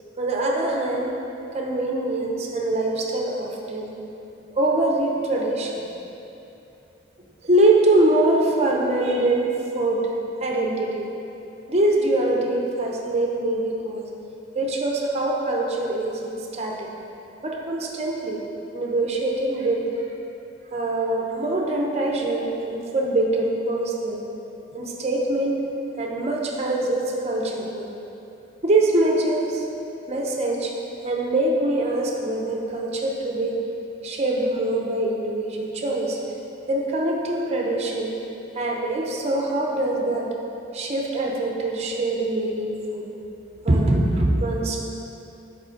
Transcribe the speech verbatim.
On the other hand, convenience and lifestyle often overeat tradition lead to more formalin food identity. This duality fascinates me because it shows how culture is static but constantly negotiating with uh, modern pressure and food became personal and statement and much as its cultural. These messages, message and make me ask whether culture today shaped more by individual choice than collective tradition, and if so, how does that shift affect shared meaning food or once